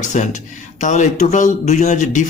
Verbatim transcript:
Percent. তাহলে total দুইজনের যে ডিফারেন্স